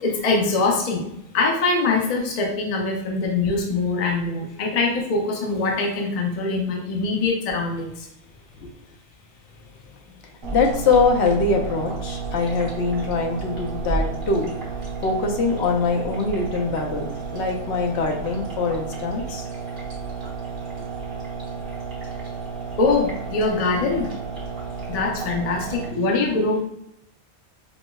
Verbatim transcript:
It's exhausting. I find myself stepping away from the news more and more. I try to focus on what I can control in my immediate surroundings. That's a healthy approach. I have been trying to do that too, focusing on my own little bubble, like my gardening, for instance. Oh, your garden? That's fantastic. What do you grow?